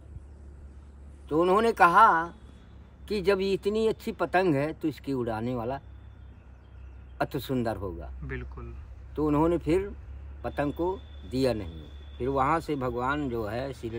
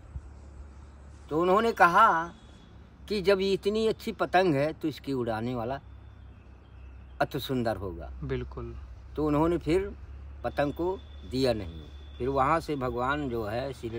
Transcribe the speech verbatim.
तो उन्होंने कहा कि जब इतनी अच्छी पतंग है तो इसकी उड़ाने वाला अति सुंदर होगा। बिल्कुल। तो उन्होंने फिर पतंग को दिया नहीं। फिर वहाँ से भगवान जो है